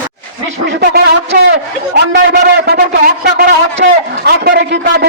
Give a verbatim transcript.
নিষ্পেষিত করা হচ্ছে, অন্যায়ভাবে তাদেরকে হত্যা করা হচ্ছে। আপনারা কি তা